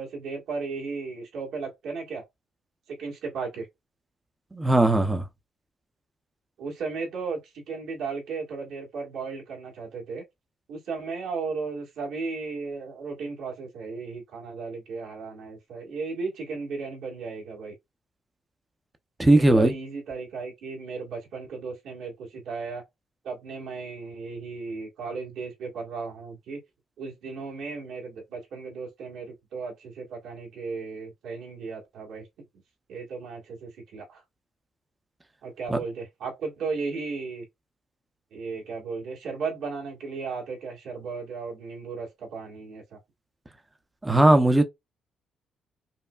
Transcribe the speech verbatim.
वैसे देर पर यही स्टोव पे लगते हैं ना क्या, सेकेंड स्टेप आके, हाँ हाँ हाँ उस समय तो चिकन भी डाल के थोड़ा देर पर बॉईल करना चाहते थे उस समय। और सभी रूटीन प्रोसेस है, यही खाना डाल के हराना, ऐसा ये भी चिकन बिरयानी बन जाएगा भाई। ठीक ये है बहुत भाई। इजी तरीका है कि मेरे बचपन के दोस्त ने मेरे को सिखाया। तब ने मैं यही कॉलेज डेज पे पढ़ रहा हूँ कि उस दिनों में मेरे द- बचपन के दोस्त ने मेरे को तो अच्छे से पकाने के ट्रेनिंग दिया था भाई। ये तो मैं अच्छे से सीख ला। और क्या हाँ, बोलते आपको तो यही, ये क्या बोलते शरबत बनाने के लिए आते क्या, शरबत और नींबू रस का पानी ऐसा। हाँ मुझे